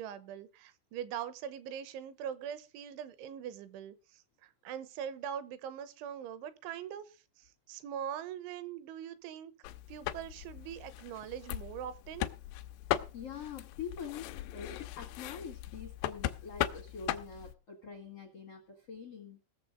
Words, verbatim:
enjoyable. Without celebration, progress feels the invisible and self-doubt become a stronger. What kind of small win do you think people should be acknowledged more often? Yeah, people uh, should acknowledge these things like showing up or trying again after failing.